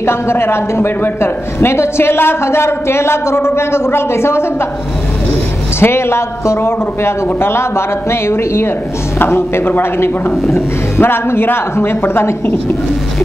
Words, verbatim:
काम कर रहे रात दिन बैठ बैठ कर, नहीं तो छह लाख हजार छह लाख करोड़ रुपया का घोटाला कैसे हो सकता? छह लाख करोड़ रुपया का घोटाला भारत में एवरी ईयर। आप लोग पेपर पढ़ा कि नहीं पढ़ा? मेरा आदमी गिरा, मैं पढ़ता नहीं।